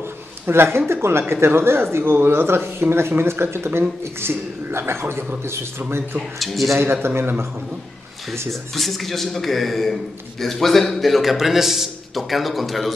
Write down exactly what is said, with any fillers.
la gente con la que te rodeas, digo, la otra Jimena Jiménez Cacho también, la mejor, yo creo que es su instrumento, sí, Iraida sí. también la mejor, ¿no? Felicidades. Pues es que yo siento que después de, de lo que aprendes tocando contra los